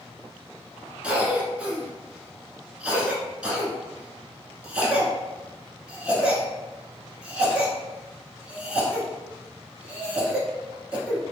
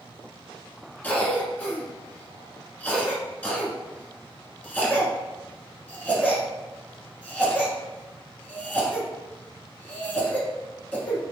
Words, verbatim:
(no speech)